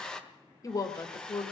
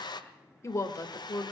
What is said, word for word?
You won't let the poor